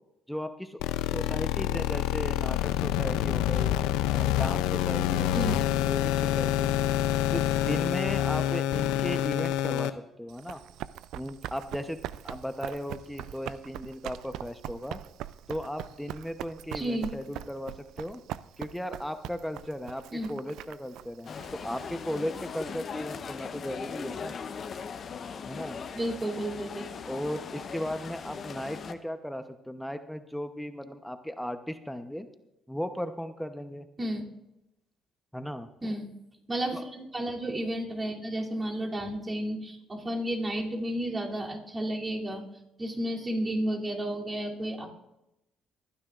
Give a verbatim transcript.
जो आपकी सो सोसाइटीज़ है जैसे नाटक सोसाइटी हो गई, डांस सोसाइटी हो गई, हुँ। म्यूज़िक सोसाइटी हो गई, तो दिन में आप इनके इवेंट्स करवा सकते हो, है ना? उम, आप जैसे आप बता रहे हो कि दो या तीन दिन का आपका फेस्ट होगा, तो आप दिन में तो इनके इवेंट जी। शेड्यूल करवा सकते हो, क्योंकि यार आपका कल्चर है, आपके हुँ। कॉलेज का कल्चर है, तो आपके कॉलेज के कल्चर की इवेंट करना तो ज़रूरी है ना, है ना? बिल्कुल, बिल्कुल, बिल्कुल। और इसके बाद में आप नाइट में क्या करा सकते हो, नाइट में जो भी मतलब आपके आर्टिस्ट आएँगे, वो परफ़ॉर्म कर लेंगे, हुँ। है ना? हुँ। मतलब तो फन वाला जो इवेंट रहेगा, जैसे मान लो डांसिंग और फन, ये नाइट में ही ज़्यादा अच्छा लगेगा, जिसमें सिंगिंग वगैरह हो गया, कोई